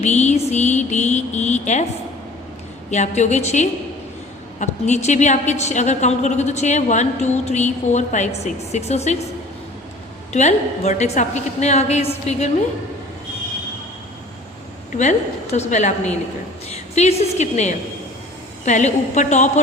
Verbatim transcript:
B C D E F, ये आपके हो गए छः। अब नीचे भी आपके अगर काउंट करोगे तो छः है, one two three four five six, six और सिक्स ट्वेल्व। वर्टेक्स आपके कितने आ गए इस फिगर में, ट्वेल्व। सबसे पहले आपने ये लिखना है। फेसेस कितने हैं, पहले ऊपर टॉप